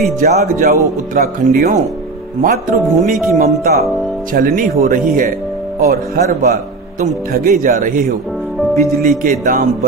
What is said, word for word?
जाग जाओ उत्तराखंडियों, मातृभूमि की ममता छलनी हो रही है और हर बार तुम ठगे जा रहे हो। बिजली के दाम